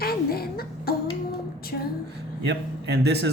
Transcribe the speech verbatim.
And then the Ultra. Yep, and this is